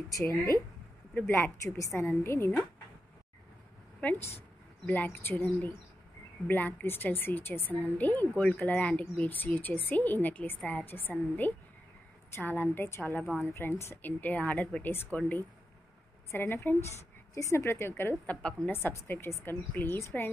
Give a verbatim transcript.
చేయండి. ఇప్పుడు బ్లాక్ చూపిస్తానండి నేను. ఫ్రెండ్స్ బ్లాక్ చూడండి, బ్లాక్ క్రిస్టల్స్ యూజ్ చేశానండి. Gold colour antique beads use చేసి ఈ నెక్లెస్ తయారు చేశానండి. చాలా అంటే చాలా బాగుంది ఫ్రెండ్స్. ఇంటే ఆర్డర్ పెట్టేసుకోండి. సరేనా ఫ్రెండ్స్? చూసిన ప్రతి ఒక్కరు తప్పకుండా సబ్స్క్రైబ్ చేసుకోండి ప్లీజ్ ఫ్రెండ్స్.